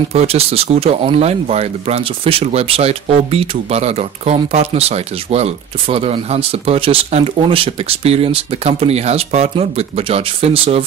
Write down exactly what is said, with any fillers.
Purchase the scooter online via the brand's official website or b two bara dot com partner site as well. To further enhance the purchase and ownership experience, the company has partnered with Bajaj Finserv